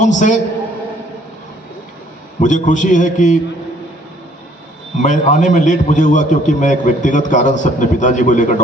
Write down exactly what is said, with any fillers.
से मुझे खुशी है कि मैं आने में लेट मुझे हुआ क्योंकि मैं एक व्यक्तिगत कारण से अपने पिताजी को लेकर